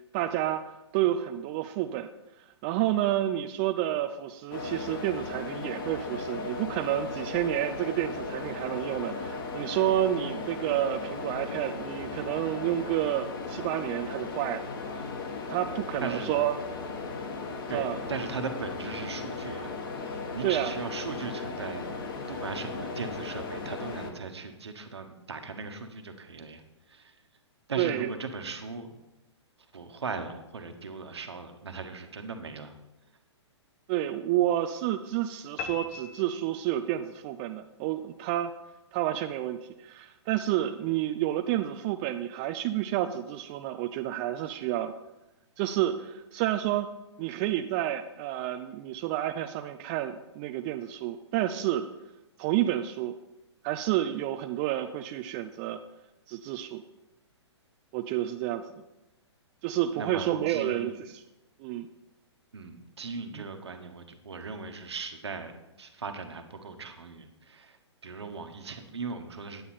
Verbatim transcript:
大家都有很多个副本。然后呢，你说的腐蚀，其实电子产品也会腐蚀，你不可能几千年这个电子产品还能用的。你说你那个苹果 iPad， 你可能用个七八年它就坏了，它不可能说。对，呃、但是它的本质是数据，你只需要数据存在，不管什么电子设备，它都能再去接触到，打开那个数据就可以了呀。但是如果这本书腐坏了或者丢了烧了，那它就是真的没了。对，我是支持说纸质书是有电子副本的，哦，它它完全没有问题。但是你有了电子副本，你还需不需要纸质书呢？我觉得还是需要的。就是虽然说你可以在呃你说的 iPad 上面看那个电子书，但是同一本书还是有很多人会去选择纸质书，我觉得是这样子的。就是不会说没有人，嗯嗯，基于你这个观点，我就我认为是时代发展的还不够长远。比如说网易前，因为我们说的是